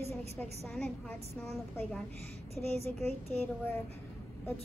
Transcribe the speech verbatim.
And expect sun and hard snow on the playground. Today is a great day to wear